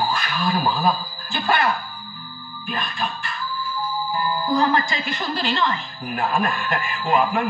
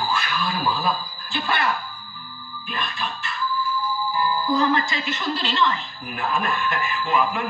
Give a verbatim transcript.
我আর মালা চুপ করো বেয়াদব ও আমার চাইতে সুন্দরী নয় না না ও আপনার